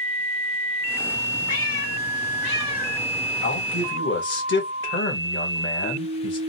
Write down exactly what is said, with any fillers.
I'll give you a stiff term, young man, he said.